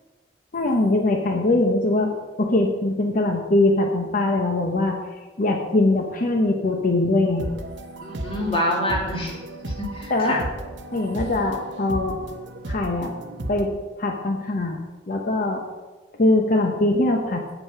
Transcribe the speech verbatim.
ถ้าเราเห็นจะใส่ไข่ด้วยอย่างรู้สึกว่าโอเคมันเป็นกะหล่ำปีผัดของปลาเลยเราบอกว่าอยากกินแบบให้มันมีโปรตีนด้วยไงอืมว้าวมากแต่ว่าเห็นว่าจะเอาไข่อะไปผัดต่างหากแล้วก็คือกะหล่ำปีที่เราผัด